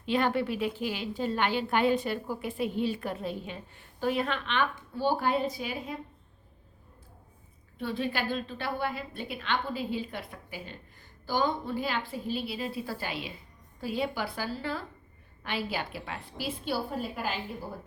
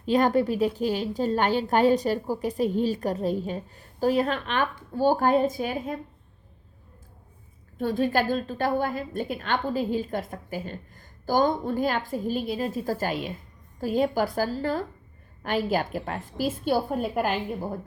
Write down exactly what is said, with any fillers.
यहाँ पे भी देखिए एंजल लायन घायल शेर को कैसे हील कर रही है। तो यहाँ आप वो घायल शेर हैं जो जिनका दिल टूटा हुआ है, लेकिन आप उन्हें हील कर सकते हैं, तो उन्हें आपसे हीलिंग एनर्जी तो चाहिए। तो ये पर्सन आएंगे आपके पास, पीस की ऑफर लेकर आएंगे बहुत